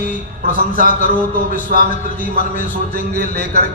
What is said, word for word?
प्रशंसा करूं तो विश्वामित्र जी मन में सोचेंगे लेकर